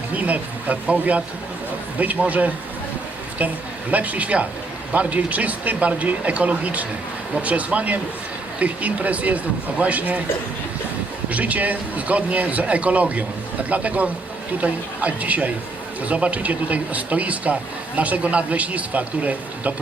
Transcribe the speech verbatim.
Gminę, powiat, być może w ten lepszy świat, bardziej czysty, bardziej ekologiczny, bo przesłaniem tych imprez jest właśnie życie zgodnie z ekologią. A dlatego tutaj, a dzisiaj zobaczycie tutaj stoiska naszego nadleśnictwa, które do